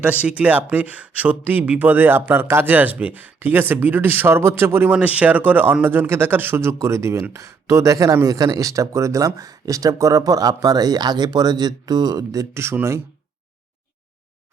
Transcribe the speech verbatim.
এটা শিখলে আপনি সত্যিই বিপদে আপনার কাজে আসবে। ঠিক আছে, ভিডিওটি সর্বোচ্চ পরিমাণে শেয়ার করে অন্যজনকে দেখার সুযোগ করে দিবেন। তো দেখেন আমি এখানে স্টপ করে দিলাম। স্টপ করার পর আপনার এই আগে পরে যেহেতু একটু শুনাই